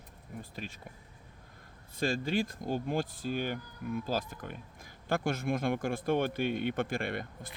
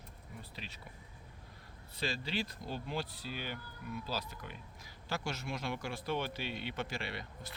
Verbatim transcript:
стрічку. Це дріт у обмотці пластиковій. Також можна використовувати і папіреві.